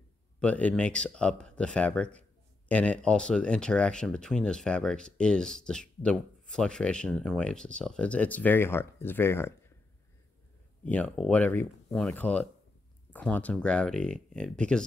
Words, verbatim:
but it makes up the fabric. And it also, the interaction between those fabrics is the, the fluctuation in waves itself. It's, it's very hard. It's very hard. You know, whatever you want to call it, quantum gravity, because